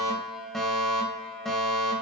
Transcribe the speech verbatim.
(no speech)